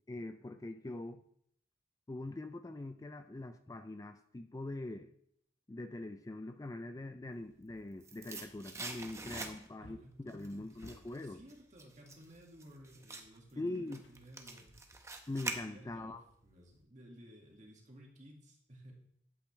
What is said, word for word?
eh, porque yo hubo un tiempo también que la- las páginas tipo de, de televisión, los canales de, de, anim- de, de caricaturas también crearon páginas y había un montón de Es juegos. cierto, Cartoon Network, eh, las películas de Sí, Cartoon Network. me Eh, encantaba. uf, las- el, de, el de Discovery Kids.